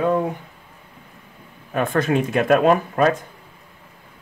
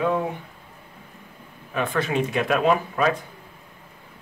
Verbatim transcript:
So, uh, first we need to get that one, right?